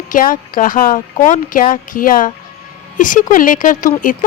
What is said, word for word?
क्या कहा, कौन क्या किया, इसी को लेकर तुम इतना